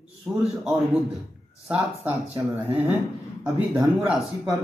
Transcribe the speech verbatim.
सूर्य और बुध साथ साथ चल रहे हैं। अभी धनु राशि पर